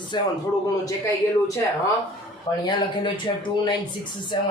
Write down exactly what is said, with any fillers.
સેવન થોડું ઘણું ચેકાઈ ગયેલું છે હા, પણ અહીંયા લખેલું છે ટુ નાઇન સિક્સ સેવન